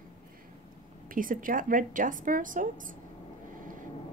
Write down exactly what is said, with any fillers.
Piece of ja red jasper of sorts.